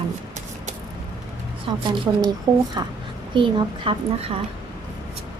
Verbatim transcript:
ชาวกันคนมีคู่ค่ะ Queen of Cups นะคะ